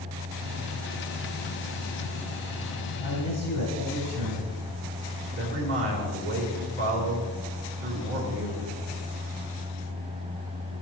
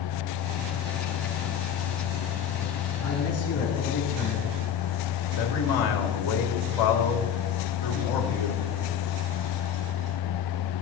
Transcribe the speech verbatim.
I miss you at every turn. Every mile, the way you follow through more beauty.